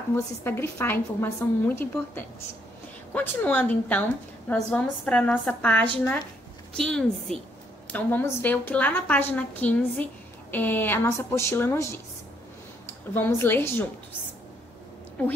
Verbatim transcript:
com vocês para grifar, informação muito importante. Continuando, então, nós vamos para a nossa página quinze. Então, vamos ver o que lá na página quinze é, a nossa apostila nos diz. Vamos ler juntos.